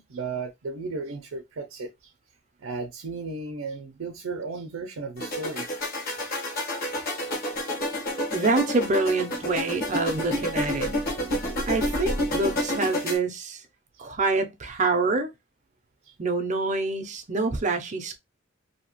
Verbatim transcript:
but the reader interprets it, adds meaning, and builds her own version of the story. That's a brilliant way of looking at it. I think books have this quiet power. No noise, no flashy